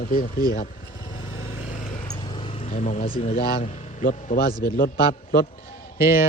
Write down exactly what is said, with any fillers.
พี่พี่ครับให้มองอะไรสิ่งอย่างรถเพราะว่าจะเป็นรถบัสรถแห่